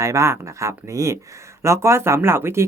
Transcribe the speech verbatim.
ได้บ้างนะครับนี่แล้วก็สำหรับวิธี